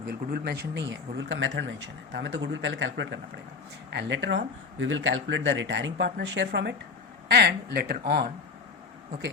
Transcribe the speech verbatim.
Goodwill mention नहीं है, goodwill का मेथड मेंशन है, तो हमें तो गुडविल पहले कैलकुलेट करना पड़ेगा। And later on we will calculate the retiring partner share from it, and later on okay